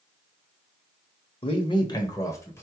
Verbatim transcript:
What do you mean Pencroft